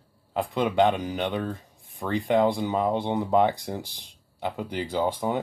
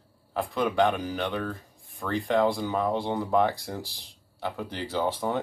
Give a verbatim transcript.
I've put about another three thousand miles on the bike since I put the exhaust on it.